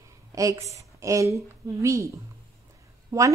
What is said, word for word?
X L V. one